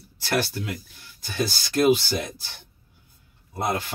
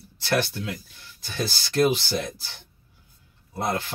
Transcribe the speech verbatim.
testament to his skill set. A lot of